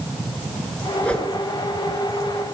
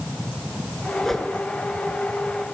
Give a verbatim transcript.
(no speech)